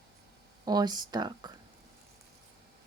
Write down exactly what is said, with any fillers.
Ось так.